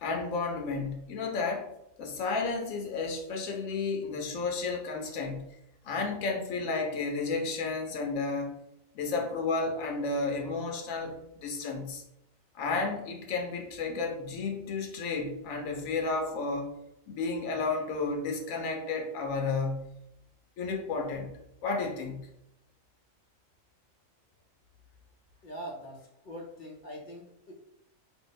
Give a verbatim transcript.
environment. You know that the silence is especially the social constant and can feel like a rejections and uh, disapproval and uh, emotional distance, and it can be triggered deep to straight and a fear of uh, being allowed to disconnected our uh, unipotent. What do you think? Yeah, that's good thing. I think